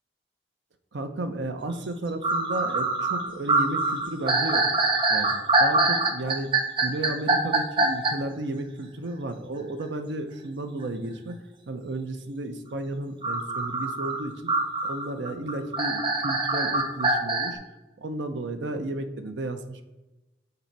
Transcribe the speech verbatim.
Kankam e, Asya tarafında e, çok öyle yemek kültürü bence yok. Yani daha çok yani Güney Amerika'daki ülkelerde yemek kültürü var. O, o da bence şundan dolayı geçme. Hani öncesinde İspanya'nın e, sömürgesi olduğu için onlar ya illaki bir kültürel etkileşim olmuş. Ondan dolayı da yemeklerine de yansımış.